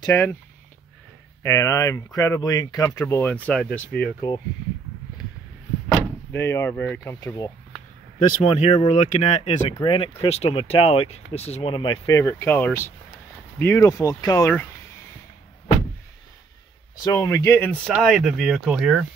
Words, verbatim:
ten, and I'm incredibly comfortable inside this vehicle. They are very comfortable. This one here we're looking at is a granite crystal metallic. This is one of my favorite colors. Beautiful color. So when we get inside the vehicle here,